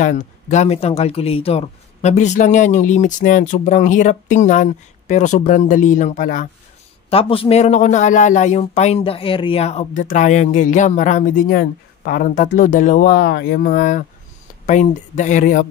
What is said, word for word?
yan gamit ang calculator. Mabilis lang yan, yung limits na yan. Sobrang hirap tingnan, pero sobrang dali lang pala. Tapos meron ako naalala yung find the area of the triangle. Yan, marami din yan. Parang tatlo, dalawa, yung mga find the area of